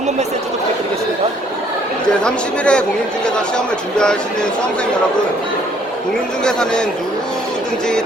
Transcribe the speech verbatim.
한번 메시지 좀 부탁드리겠습니다. 이제 삼십 일에 공인중개사 시험을 준비하시는 수험생 여러분, 공인중개사는 누구든지